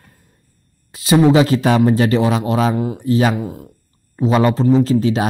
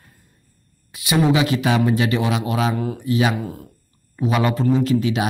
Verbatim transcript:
Semoga kita menjadi orang-orang yang walaupun mungkin tidak